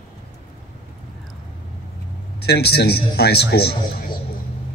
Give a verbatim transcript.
Timpson High School.